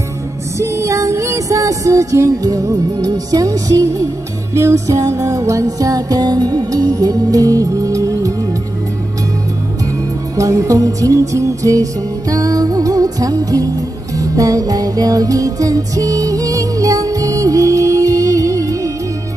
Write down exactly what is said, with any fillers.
夕阳一霎时间又相惜，留下了晚霞跟烟里。晚风轻轻吹送到长堤，带来了一阵清凉意。